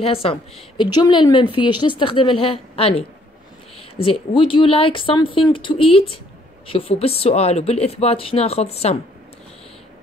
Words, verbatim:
لها some. الجملة المنفية ايش نستخدم لها؟ أني. زين would you like something to eat؟ شوفوا بالسؤال وبالإثبات ايش ناخذ some.